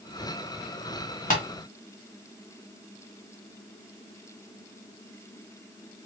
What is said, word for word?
(no speech)